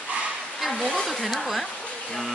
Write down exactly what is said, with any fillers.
이거 먹어도 되는 거야? 음.